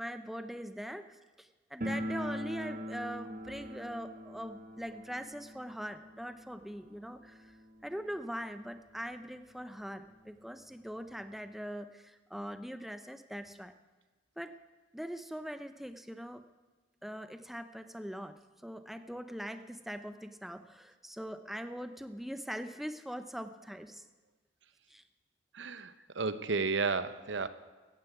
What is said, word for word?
my birthday is there. And that day only I uh, bring uh, uh, like dresses for her, not for me, you know. I don't know why, but I bring for her because she don't have that uh, uh, new dresses, that's why. But there is so many things, you know. Uh, it happens a lot, so I don't like this type of things now. So I want to be a selfish for sometimes. Okay, yeah, yeah.